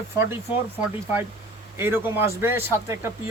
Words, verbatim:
forty four forty five এইরকম আসবে, সাথে একটা